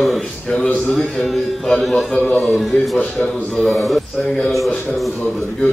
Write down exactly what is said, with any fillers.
Kendimizden kendi talimatlarını alalım. Reis Başkanımızla beraber. Sayın Genel Başkanımız orada bir